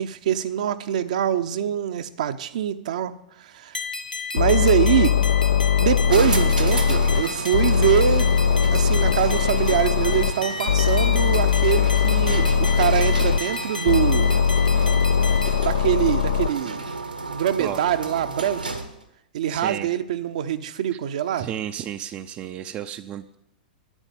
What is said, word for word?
e fiquei assim, nó, que legalzinho, a espadinha e tal. Mas aí, depois de um tempo, eu fui ver, assim, na casa dos familiares meus, eles estavam passando aquele que o cara entra dentro do... daquele, daquele dromedário lá, branco. Ele rasga sim. ele pra ele não morrer de frio, congelado. Sim, sim, sim, sim. Esse é o segundo.